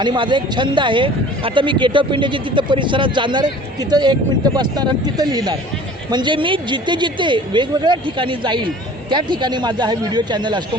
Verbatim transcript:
आणि माझा एक छंद आहे. आता मी गेट ऑफ इंडियाची तिथं परिसरात जाणार, तिथं एक मिनटं बसणार आणि तिथं लिहिणार. म्हणजे मी जिथे जिथे वेगवेगळ्या ठिकाणी जाईल त्या ठिकाणी माझा हा व्हिडिओ चॅनल असतो.